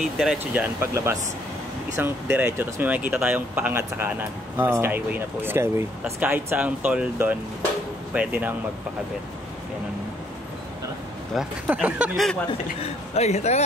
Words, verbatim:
Diretso dyan, paglabas, isang diretso, tapos may makikita tayong paangat sa kanan. Uh, Skyway na po yun. Skyway. Tapos kahit saang toll doon, pwede nang magpakabit. Ganun. Tara? Tara? Ay, may buwan sila. Ay, tara.